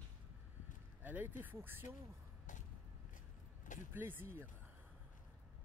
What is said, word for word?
Elle a été fonction du plaisir.